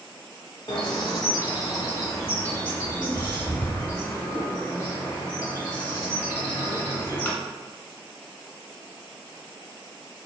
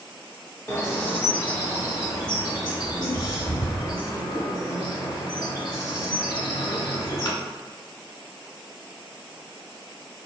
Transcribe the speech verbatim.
(no speech)